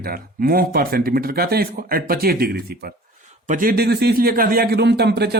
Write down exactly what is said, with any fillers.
मोह पर सेंटीमीटर कहते हैं इसको एट पच्चीस डिग्री सी पर। पच्चीस डिग्री सी इसलिए कह दिया कि रूम टेम्परेचर